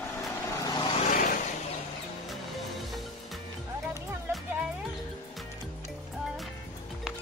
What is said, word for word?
और अभी हम लोग जा रहे हैं